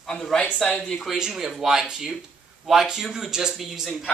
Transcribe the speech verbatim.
On the right side of the equation, we have y cubed. Y cubed would just be using power